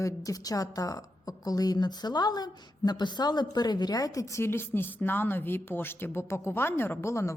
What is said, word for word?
Дівчата, коли надсилали, написали: перевіряйте цілісність на новій пошті, бо пакування робила нова.